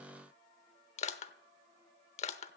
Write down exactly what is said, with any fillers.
(no speech)